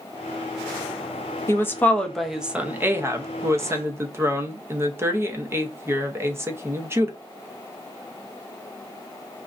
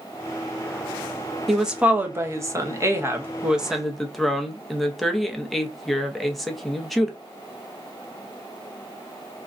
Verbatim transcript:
He was followed by his son Ahab, who ascended the throne in the thirty and eighth year of Asa king of Judah.